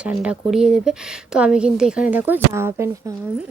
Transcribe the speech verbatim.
ঠান্ডা করিয়ে দেবে। তো আমি কিন্তু এখানে দেখো জামা প্যান্ট